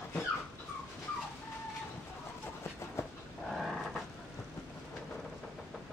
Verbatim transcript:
(no speech)